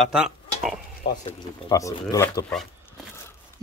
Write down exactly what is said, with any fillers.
A ta... O, pasek wypadł. Pasek do laptopa.